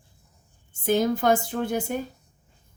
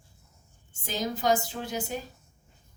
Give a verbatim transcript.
same first row जैसे